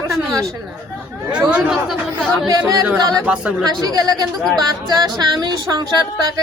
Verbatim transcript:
বাচ্চা স্বামী সংসার তাকে